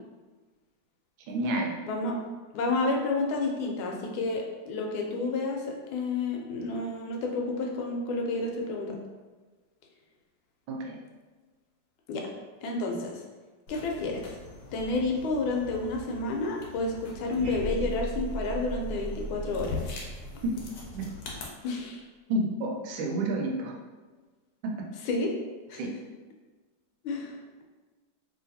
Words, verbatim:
Genial. Vamos, vamos a ver preguntas distintas, así que lo que tú veas, eh, no, no te preocupes con, con lo que yo te estoy preguntando. Ok. Ya, entonces, ¿qué prefieres? ¿Tener hipo durante una semana o escuchar a un bebé llorar sin parar durante veinticuatro horas? Hipo, seguro hipo. ¿Sí? Sí.